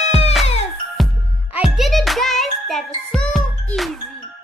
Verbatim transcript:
I did it, guys. That was so easy.